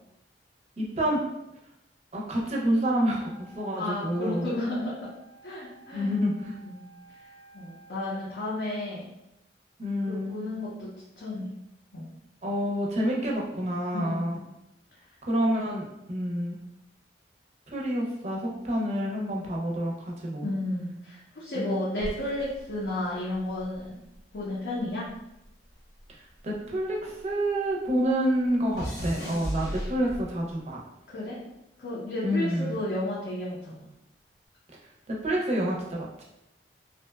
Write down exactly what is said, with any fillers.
이 편 아, 같이 볼 사람이 아, 없어가지고. 그렇구나. 음, 어, 나는 다음에 그거 음, 보는 것도 추천해. 어, 재밌게 응. 봤구나. 그러면, 음, 퓨리오사 속편을 한번 봐보도록 하지 뭐. 음. 혹시 뭐 음, 넷플릭스나 이런 거는 보는 편이야? 넷플릭스 보는 거 같아. 어, 나 넷플릭스 자주 봐. 그래? 그 음, 넷플릭스도 음. 영화 되게 많잖아. 넷플릭스 영화 진짜 많지.